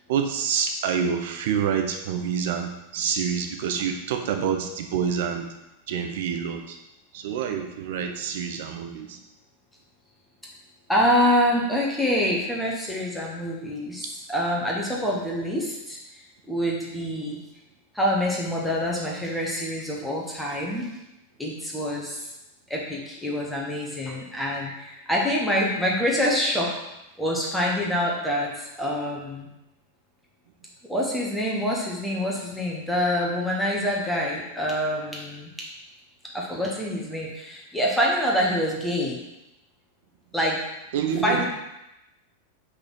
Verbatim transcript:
What are your favorite movies and series? Because you talked about The Boys and Gen V a lot. So, what are your favorite series and movies? Um, okay, favorite series and movies. Um, at the top of the list would be How I Met Your Mother. That's my favorite series of all time. It was epic. It was amazing, and I think my my greatest shock was finding out that um, what's his name? What's his name? What's his name? The womanizer guy. Um, I've forgotten his name. Yeah, finding out that he was gay, like In the movie? find